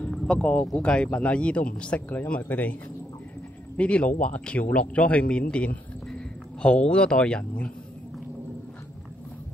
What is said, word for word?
不過估計問阿姨都唔識㗎啦，因為佢哋呢啲老華僑落咗去緬甸好多代人嘅。